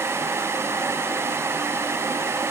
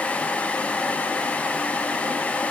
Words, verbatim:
(no speech)